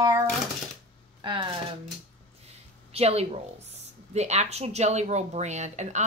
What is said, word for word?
are um, jelly rolls. The actual Jelly Roll brand. And